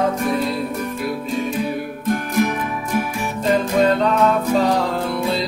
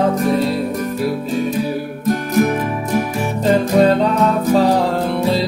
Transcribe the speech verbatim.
Things to do, and when I finally